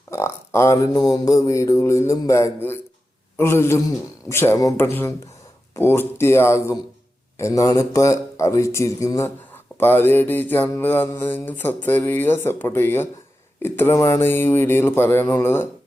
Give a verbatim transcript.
ആറിന് മുമ്പ് വീടുകളിലും ബാങ്കുകളിലും ക്ഷേമ പെൻഷൻ പൂർത്തിയാകും എന്നാണ് ഇപ്പോൾ അറിയിച്ചിരിക്കുന്നത്. അപ്പോൾ ആദ്യമായിട്ട് ഈ ചാനൽ കാണുന്നതെങ്കിൽ സബ്സ്ക്രൈബ് ചെയ്യുക, സപ്പോർട്ട് ചെയ്യുക. ഇത്രയുമാണ് ഈ വീഡിയോയിൽ പറയാനുള്ളത്.